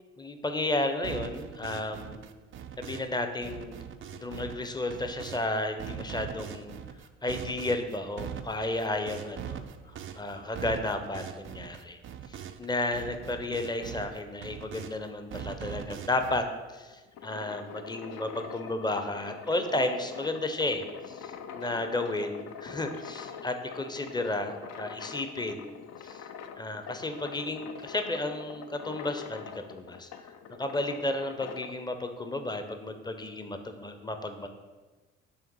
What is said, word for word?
Yung pangyayari na yun, um, sabihin na natin nung nagresulta siya sa hindi masyadong ideal ba o kaaya-ayang ano, uh, kaganapan kunyari, na nagpa-realize sa akin na ay maganda naman pala talaga dapat uh, maging mapagkumbaba ka at all times maganda siya eh na gawin at ikonsidera, uh, isipin. Ah, kasi yung pagiging siyempre ang katumbas ah, hindi katumbas, ang kabaligtaran ng pagiging mapagkumbaba ay 'pag mag pagiging matu ma mapagma